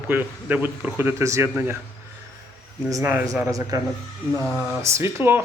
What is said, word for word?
де будуть проходити з'єднання. Не знаю зараз, яке на, на світло,